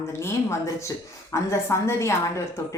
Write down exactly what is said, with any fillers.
அந்த நேம் வந்துருச்சு. அந்த சந்ததியை ஆண்டவர் தொட்டு